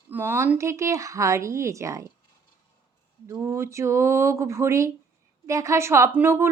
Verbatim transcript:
মন থেকে হারিয়ে যায়। দু চোখ ভরে দেখা স্বপ্নগুলো